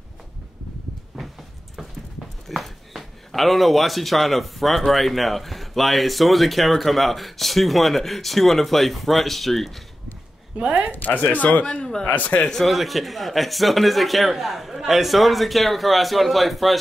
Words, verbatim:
I don't know why she's trying to front right now. Like, as soon as the camera come out, she wanna she wanna play Front Street. What? I said, so, I said as soon as the as soon as the camera as soon as the camera come out, she wanna play Front